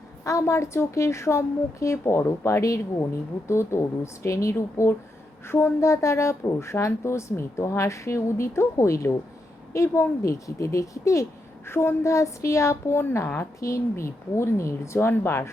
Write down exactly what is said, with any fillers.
আমার চোখের সম্মুখে পরপারের ঘনীভূত তরুশ্রেণীর উপর সন্ধ্যা তারা প্রশান্ত স্মিত হাস্যে উদিত হইল এবং দেখিতে দেখিতে সন্ধ্যাশ্রী আপন নাথহীন বিপুল নির্জন বাস